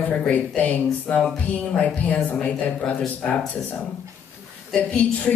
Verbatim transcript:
for great things, now peeing my pants on my dead brother's baptism. That Pete